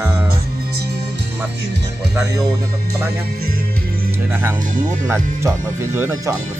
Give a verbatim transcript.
mặt của radio nha các bác nhé. Đây là hàng đúng nút là chọn ở phía dưới là chọn